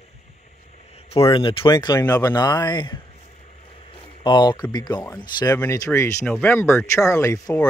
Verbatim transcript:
For in the twinkling of an eye, all could be gone. seventy-three is November Charlie four.